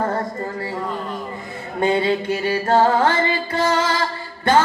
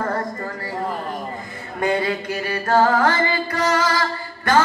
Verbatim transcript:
तो नहीं मेरे किरदार का